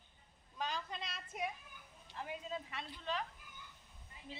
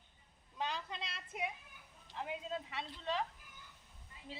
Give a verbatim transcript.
মা ওখানে আছে, আমি এই জন্য ধানগুলো